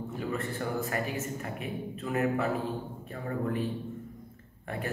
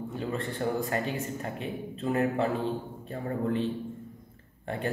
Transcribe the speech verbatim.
জলীয় বাষ্পে সাধারণত citric acid থাকে। চুনের পানিকে আমরা বলি